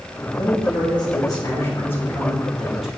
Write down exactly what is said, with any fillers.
Only the earliest Jewish manuscripts record the village